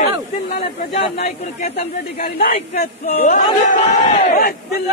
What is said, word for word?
జిల్లాల ప్రజా నాయకుడు కేతం రెడ్డి గారి నాయకత్వం.